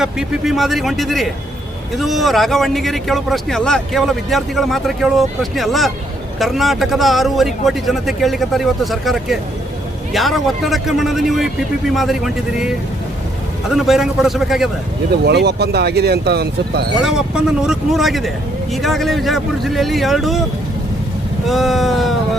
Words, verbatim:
P P P ಮಾದರಿಗೆ ಹೊಂಟಿದ್ರಿ. ಇದು ರಾಘವಣ್ಣಿಗೇರಿ ಕೇಳೋ ಪ್ರಶ್ನೆ ಅಲ್ಲ, ಕೇವಲ ವಿದ್ಯಾರ್ಥಿಗಳು ಮಾತ್ರ ಕೇಳೋ ಪ್ರಶ್ನೆ ಅಲ್ಲ. ಕರ್ನಾಟಕದ ಆರೂವರೆ ಕೋಟಿ ಜನತೆ ಕೇಳಲಿಕ್ಕತ್ತಾರೆ ಇವತ್ತು ಸರ್ಕಾರಕ್ಕೆ. ಯಾರ ಒತ್ತಡಕ್ಕೆ ಮಣದ ನೀವು ಈ ಪಿ ಪಿ ಪಿ ಮಾದರಿಗೆ ಹೊಂಟಿದ್ದೀರಿ, ಅದನ್ನು ಬಹಿರಂಗಪಡಿಸಬೇಕಾಗ್ಯದ. ಇದು ಒಳ ಒಪ್ಪಂದ ಆಗಿದೆ ಅಂತ ಅನ್ಸುತ್ತಾ? ಒಳ ಒಪ್ಪಂದ ನೂರಕ್ಕೆ ನೂರು ಆಗಿದೆ. ಈಗಾಗಲೇ ವಿಜಯಪುರ ಜಿಲ್ಲೆಯಲ್ಲಿ ಎರಡು